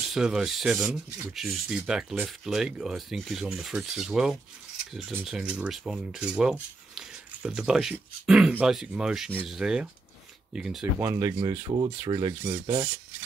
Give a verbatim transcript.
Servo seven, which is the back left leg, I think is on the fritz as well, because it doesn't seem to be responding too well. But the basic, basic motion is there. You can see one leg moves forward, three legs move back.